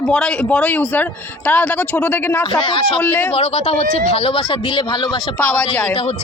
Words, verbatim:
বড় বড় ইউজার তারা দেখো ছোট থেকে না সাপোর্ট করলে বড় কথা হচ্ছে ভালোবাসা দিলে ভালোবাসা পাওয়া যায়, এটা হচ্ছে